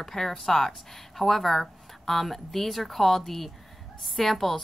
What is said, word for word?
pair of socks. However, um, these are called the samples